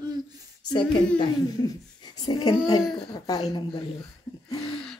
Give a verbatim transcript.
Second time. Second time ko kakain ng balot.